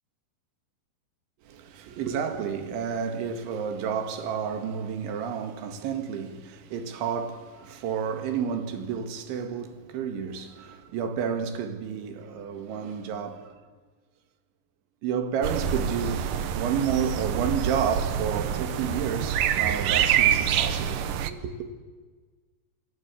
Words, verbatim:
Exactly, and if uh, jobs are moving around constantly, it's hard for anyone to build stable careers. Your parents could be uh, one job. Your parents could do one more or one job for fifty years. Now that seems impossible.